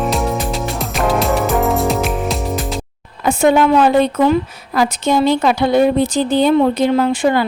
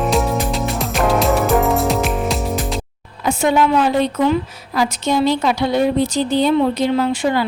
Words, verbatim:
আসসালামু আলাইকুম। আজকে আমি কাঁঠালের বিচি দিয়ে মুরগির মাংস রান্না